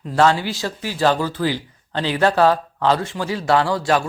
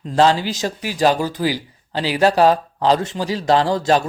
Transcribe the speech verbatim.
दानवी शक्ती जागृत होईल आणि एकदा का आरुषमधील दानव जागृत